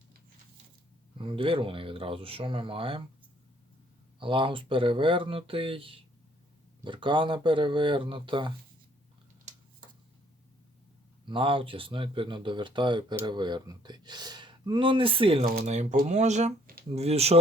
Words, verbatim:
Дві руни відразу. Що ми маємо? Лагус перевернутий. Беркана перевернута. Наутіс, ну, відповідно, довертаю перевернутий. Ну, не сильно воно їм поможе. Що